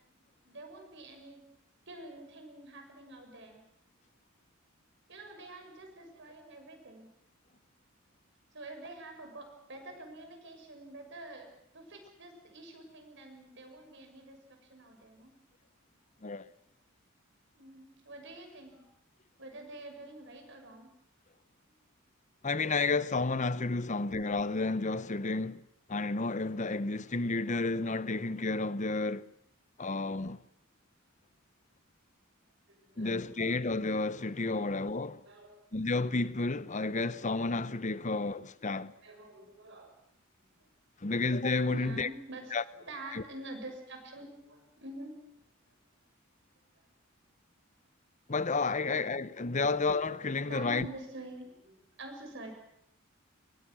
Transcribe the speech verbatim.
there won't be any killing thing happening out there. You know, they are just destroying everything. So if they have a better communication, better to fix this issue thing, then there won't be any destruction out there, no? Yeah. Mm. What do you think? Whether they are doing right or wrong? I mean, I guess someone has to do something rather than just sitting. And you know, if the existing leader is not taking care of their um, their state or their city or whatever, their people, I guess someone has to take a step because they wouldn't take Yeah, but step if, that in the destruction. Mm-hmm. but uh, I, I, I, they are they are not killing the right. I'm so sorry. I'm so sorry.